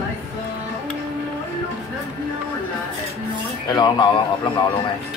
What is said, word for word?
Đây là lon nọ, hộp lon nọ luôn này.